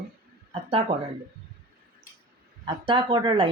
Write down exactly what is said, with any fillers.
అత్తాకోడళ్ళు అత్తాకోడళ్ళు